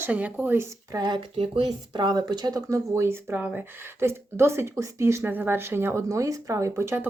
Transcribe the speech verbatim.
якогось проєкту, якоїсь справи, початок нової справи. Тобто досить успішне завершення одної справи, початок